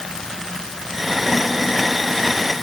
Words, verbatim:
(no speech)